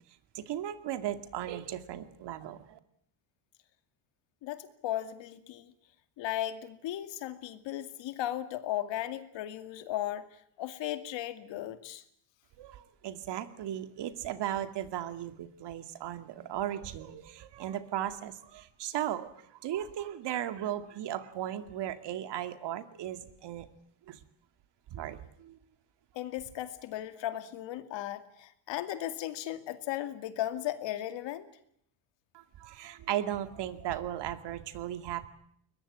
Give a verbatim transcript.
to connect with it on a different level. That's a possibility. Like the way some people seek out the organic produce or a fair trade goods. Exactly. It's about the value we place on the origin and the process. So, do you think there will be a point where A I art is in, sorry, Indisgustable from a human art, and the distinction itself becomes irrelevant? I don't think that will ever truly happen.